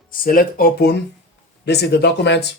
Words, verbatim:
Select open. This is the document.